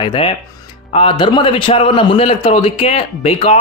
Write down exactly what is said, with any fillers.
ಇದೆ. ಆ ಧರ್ಮದ ವಿಚಾರವನ್ನು ಮುನ್ನೆಲೆಗೆ ತರೋದಕ್ಕೆ ಬೇಕಾ